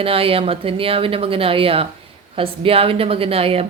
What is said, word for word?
മകനായ മഥന്യാവിൻ്റെ മകനായ ഹസ്ബ്യാവിൻ്റെ മകനായ